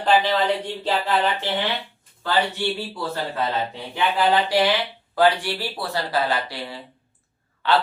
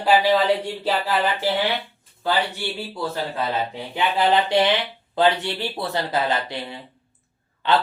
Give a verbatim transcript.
करने वाले जीव क्या कहलाते हैं? परजीवी पोषण कहलाते हैं। क्या कहलाते हैं? परजीवी पोषण कहलाते हैं।